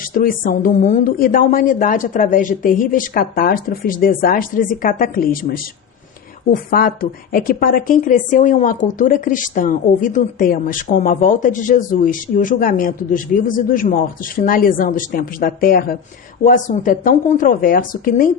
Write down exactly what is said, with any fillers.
destruição do mundo e da humanidade através de terríveis catástrofes, desastres e cataclismas. O fato é que para quem cresceu em uma cultura cristã, ouvindo temas como a volta de Jesus e o julgamento dos vivos e dos mortos, finalizando os tempos da Terra, o assunto é tão controverso que nem